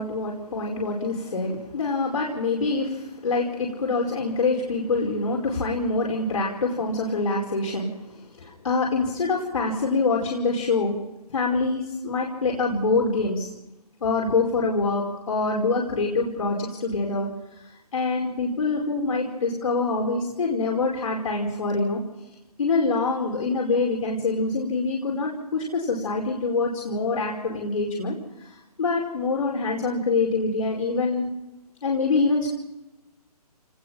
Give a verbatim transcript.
what point what you said. The, but maybe if like it could also encourage people, you know, to find more interactive forms of relaxation. Uh, instead of passively watching the show, families might play a board games or go for a walk or do a creative projects together. And people who might discover hobbies they never had time for, you know. In a long, in a way, we can say losing T V could not push the society towards more active engagement, but more on hands-on creativity and even and maybe even